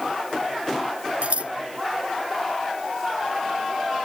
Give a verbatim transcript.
(no speech)